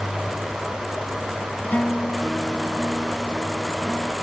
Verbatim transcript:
(no speech)